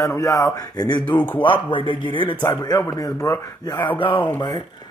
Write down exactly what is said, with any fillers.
on y'all, and this dude cooperate, they get any type of evidence, bro. Y'all gone, man.